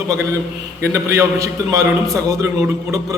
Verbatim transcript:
പകലിലും എൻ്റെ പ്രിയ അഭിഷിക്തന്മാരോടും സഹോദരങ്ങളോടും കൂടെ